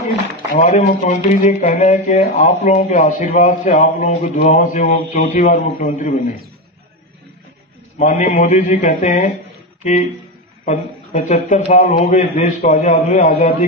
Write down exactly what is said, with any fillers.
हमारे मुख्यमंत्री जी कहना है कि आप लोगों के आशीर्वाद से, आप लोगों की दुआओं से वो चौथी बार मुख्यमंत्री बने। माननीय मोदी जी कहते हैं कि पचहत्तर साल हो गए देश को आजाद हुए, आजादी